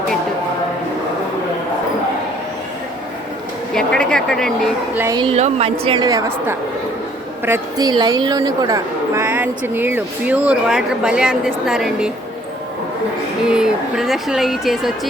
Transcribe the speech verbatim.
ఎక్కడికక్కడండి లైన్లో మంచినీళ్ళ వ్యవస్థ, ప్రతి లైన్లోని కూడా మంచి నీళ్లు, ప్యూర్ వాటర్ భలే అందిస్తున్నారండి. ఈ ప్రదక్షిణలు అవి చేసి వచ్చి